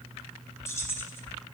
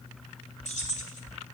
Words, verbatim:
(no speech)